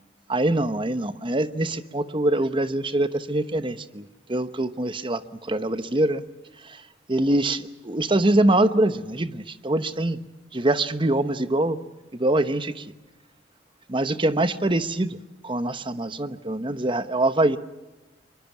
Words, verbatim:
Aí não, aí não. É, nesse ponto o Bra- o Brasil chega até a ser referência. Pelo que eu conversei lá com o coronel brasileiro, né? Eles, os Estados Unidos é maior do que o Brasil, né? É gigante. Então eles têm diversos biomas igual, igual a gente aqui. Mas o que é mais parecido com a nossa Amazônia, pelo menos, é, é o Havaí.